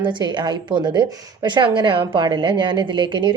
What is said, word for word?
ആയിപ്പോകുന്നത്. പക്ഷെ അങ്ങനെ ആവാൻ പാടില്ല. ഞാനിതിലേക്ക് ഇനി